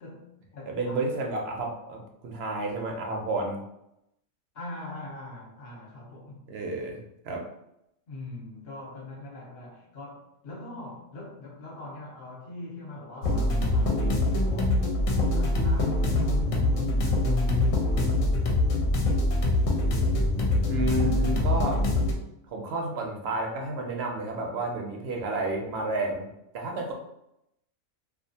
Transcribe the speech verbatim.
จะเป็นบริษัทแบบอาภาคุณทายใช่ไหมอาภาพรอ่าอ่าอ่าอ่าครับผมเออครับอืมก็ก็นั่นนั่นแหละนั่นแหละก็แล้วก็แล้วแล้วแล้วตอนเนี้ยเออที่ที่น้องไม้บอกว่าฟังฟังเพลงแบบพวกพวกต่างชาติอะไรเงี้ยมีมีแนวแนวไหนที่ชอบบ้างไหมอืมก็ผมเข้า Spotify แล้วก็ให้มันแนะนำเลยครับแบบว่าเดี๋ยวนี้เพลงอะไรมาแรงแต่ถ้าเกิด